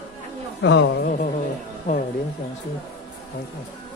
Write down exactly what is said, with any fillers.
哦哦哦，联想书，好好。